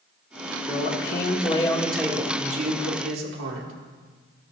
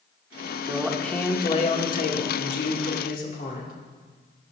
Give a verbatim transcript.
Your hands lay on the table, and Jude put his upon it.